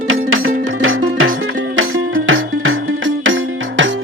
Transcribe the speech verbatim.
(no speech)